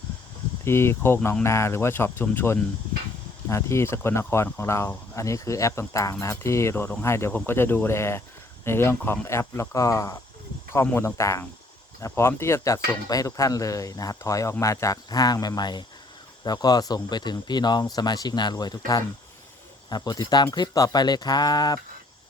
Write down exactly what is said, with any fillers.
ที่โคกหนองนาหรือว่าช็อปชุมชนนะที่สกลนครของเราอันนี้คือแอปต่างๆนะครับที่โหลดลงให้เดี๋ยวผมก็จะดูแลในเรื่องของแอปแล้วก็ข้อมูลต่างๆนะพร้อมที่จะจัดส่งไปให้ทุกท่านเลยนะครับถอยออกมาจากห้างใหม่ๆแล้วก็ส่งไปถึงพี่น้องสมาชิกนารวยทุกท่านนะโปรดติดตามคลิปต่อไปเลยครับ